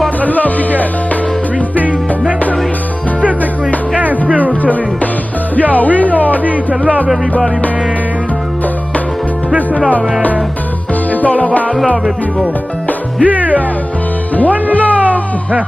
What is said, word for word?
about the love you get. Receive mentally, physically, and spiritually. Yo, we all need to love everybody, man. Listen up, man. It's all about loving people. Yeah, one love.